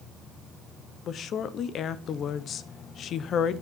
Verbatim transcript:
But shortly afterwards, she heard